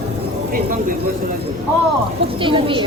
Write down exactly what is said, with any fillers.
어, 어떻게 이거 위